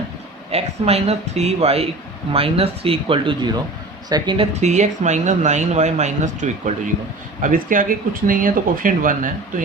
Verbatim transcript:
X minus three Y minus three equal to zero. Second है three x minus nine Y minus two equal to zero. अब इसके आगे कुछ नहीं है तो कोफिशिएंट वन है, तो